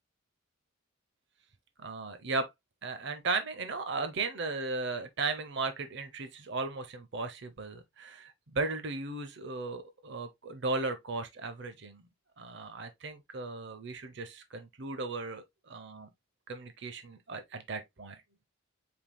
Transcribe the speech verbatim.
Uh, yep. A- And timing, you know, again, the timing market entries is almost impossible. Better to use uh, uh, dollar cost averaging. Uh, I think uh, we should just conclude our uh, communication at, at that point.